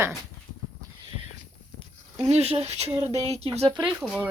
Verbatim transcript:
Вони вже вчора деякі заприхували.